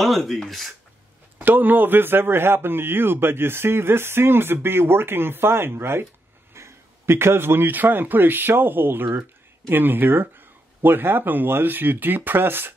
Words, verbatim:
one of these. Don't know if this ever happened to you, but you see, this seems to be working fine, right? Because when you try and put a shell holder in here, what happened was you depress